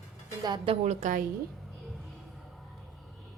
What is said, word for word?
ಒಂದು ಅರ್ಧ ಹೋಳು ಕಾಯಿ,